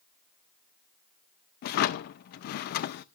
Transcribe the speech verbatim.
(no speech)